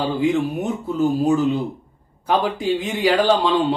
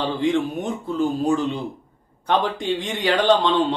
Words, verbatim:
వీరు మూర్ఖులు మూడులు. కాబట్టి వీరి ఎడల మనం